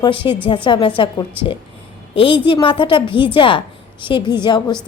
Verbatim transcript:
পর সে ঝেঁচামেচা করছে। এই যে মাথাটা ভিজা, সে ভিজা অবস্থা